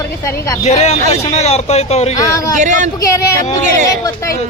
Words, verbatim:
ಗೆರೆ ಅಂದ ತಕ್ಷಣ ಅರ್ಥ ಆಯ್ತು ಅವರಿಗೆ. ಗೆರೆ ಅಂತ ಗೆರೆ ಅಂತ ಗೆರೆ ಗೊತ್ತಾಯ್ತು.